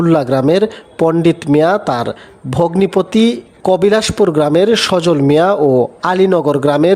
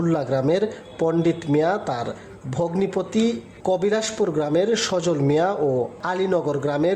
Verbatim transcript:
উল্লা গ্রামের পণ্ডিত মিয়া তার ভগ্নিপতি কবিলাসপুর গ্রামের সজল মিয়া ও আলীনগর গ্রামের